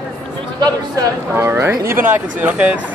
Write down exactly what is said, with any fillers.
All right. And even I can see it, okay?